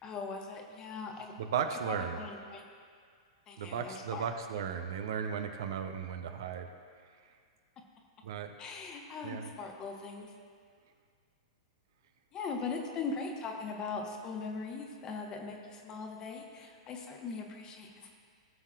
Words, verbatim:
Oh, was it? Yeah, I The I Bucks probably learn. wouldn't wait They The do, they're Bucks the smart. Bucks learn. They learn when to come out and when to hide. But, Oh, yeah. smart little things. Yeah, but it's been great talking about school memories, uh, that make you smile today. I certainly appreciate this